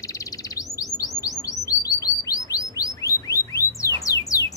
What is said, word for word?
(no speech)